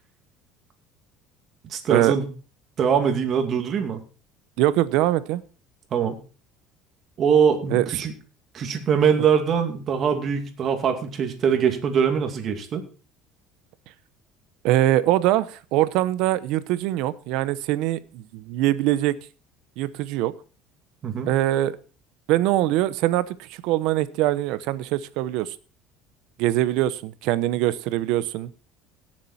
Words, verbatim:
Ee, İstersen devam edeyim ya da durdurayım mı? Yok yok, devam et ya. Tamam. O Ee, s- küçük küçük memelilerden daha büyük, daha farklı çeşitlere geçme dönemi nasıl geçti? e, O da ortamda yırtıcın yok. Yani seni yiyebilecek yırtıcı yok. Hı hı. Ee, Ve ne oluyor? Sen artık küçük olmana ihtiyacın yok. Sen dışarı çıkabiliyorsun. Gezebiliyorsun. Kendini gösterebiliyorsun.